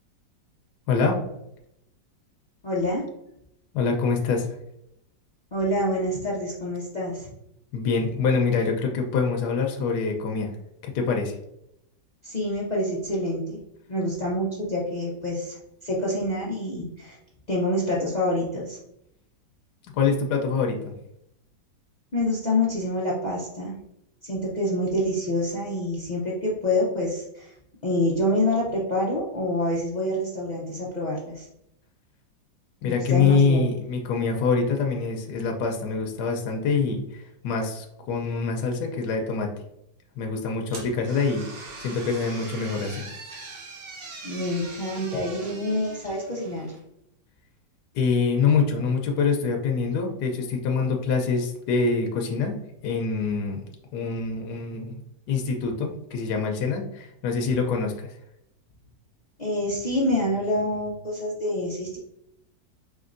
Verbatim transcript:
Hola, Hola, hola, ¿cómo estás? hola, buenas tardes, ¿cómo estás? Bien, bueno, mira, yo creo que podemos hablar sobre comida. ¿Qué te parece? Sí, me parece excelente. Me gusta mucho ya que pues sé cocinar y tengo mis platos favoritos. ¿Cuál es tu plato favorito? Me gusta muchísimo la pasta. Siento que es muy deliciosa y siempre que puedo pues eh, yo misma la preparo o a veces voy a restaurantes a probarlas. Me Mira que gusta demasiado. mi, mi comida favorita también es, es la pasta, me gusta bastante y más con una salsa que es la de tomate. Me gusta mucho aplicársela y siento que sabe mucho mejor así. Me encanta. ¿Y dime, sabes cocinar? Eh, no mucho, no mucho, pero estoy aprendiendo. De hecho, estoy tomando clases de cocina en un, un instituto que se llama el SENA. No sé si lo conozcas. Eh, sí, me han hablado cosas de ese